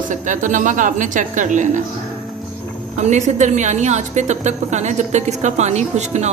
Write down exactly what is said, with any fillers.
सकता है, तो नमक आपने चेक कर लेना। हमने इसे दरमियानी आंच पे तब तक पकाना है जब तक इसका पानी खुश्क ना